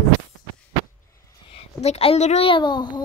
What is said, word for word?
Like, I literally have a whole